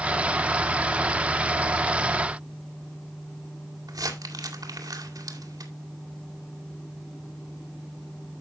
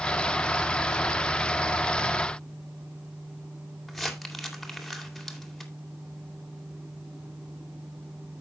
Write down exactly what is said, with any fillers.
(no speech)